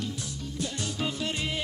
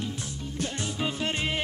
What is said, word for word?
(no speech)